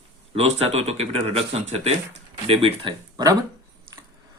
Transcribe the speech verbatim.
Loss થતો હોય તો કેપિટલ રિડક્શન છે તે ડેબિટ થાય. બરાબર.